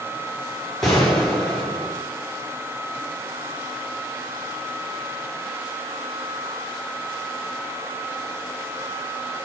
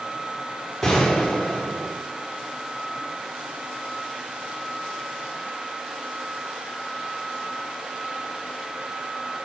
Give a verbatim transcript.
(no speech)